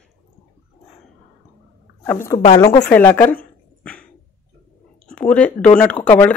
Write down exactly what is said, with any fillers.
अब इसको बालों को फैलाकर पूरे डोनट को कवर